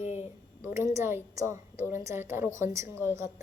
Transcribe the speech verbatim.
노른자 있죠? 노른자를 따로 건진 걸 갖다